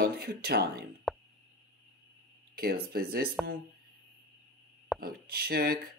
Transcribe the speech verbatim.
Don't have time. Okay, let's play this move. I'll check.